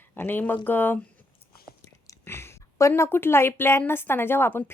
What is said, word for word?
आणि मग पण ना कुठलाही प्लॅन नसताना जेव्हा आपण